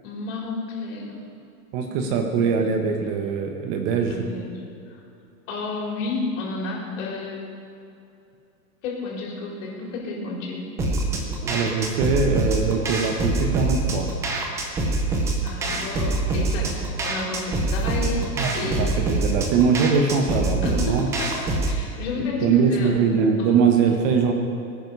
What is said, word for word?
Marron clair. Je pense que ça pourrait aller avec le, le beige. Clair. Oh oui, on en a. Euh, quelle pointure est-ce que vous êtes? Vous faites quelle pointure? Alors, je fais euh, donc la pointure quarante-trois. Alors, exact. Alors, c'est pareil. Parce que je vais la faire manger des chances à la maison. Je vous ai dit que Tombé sur c'est une demoiselle très gentille.